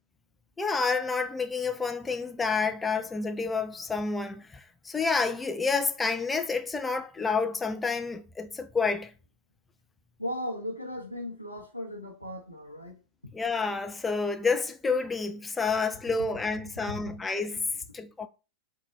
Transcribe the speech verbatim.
Yeah, are not making a fun things that are sensitive of someone. So yeah, you, yes, kindness, it's a not loud, sometimes it's a quiet. Wow, look at us being philosophers in the path now, right? Yeah, so just too deep, so slow and some ice to